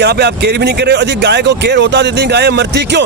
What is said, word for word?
यहाँ पे आप केयर भी नहीं कर रहे। और गाय को केयर होता देती गाय मरती क्यों?